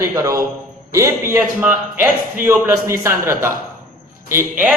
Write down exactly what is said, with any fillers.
કરો એ પીએચ માં H three O plus ની સાંદ્રતા એ